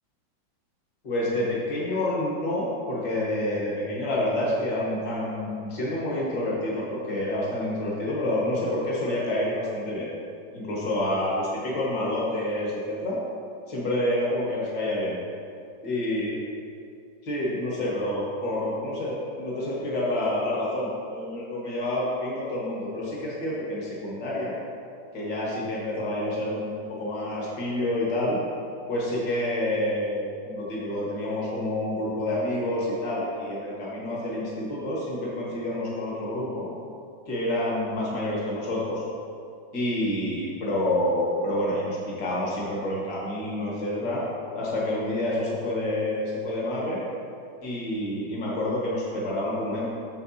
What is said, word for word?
Pues de pequeño no, porque de, de pequeño la verdad es que aun, aun siendo muy introvertido, porque era bastante introvertido, pero no sé por qué solía caer bastante bien. Incluso a los típicos malotes, etcétera, siempre era como que les caía bien. Y sí, no sé, pero por, no sé, no te sé explicar la, la razón. Eh, Como me llevaba bien con todo el mundo, pero sí que es cierto que en secundaria que ya sí que empezaba yo a ser un poco más pillo y tal, pues sí que lo típico, teníamos como un grupo de amigos y tal, y en el camino hacia el instituto siempre coincidíamos con otro grupo que eran más mayores que nosotros. Y, pero, pero bueno, y nos picábamos siempre por el camino, etcétera, hasta que un día eso se fue de, se fue de madre y, y me acuerdo que nos prepararon como una